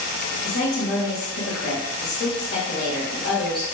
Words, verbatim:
The sanctimonious hypocrite, the stupid speculator, and others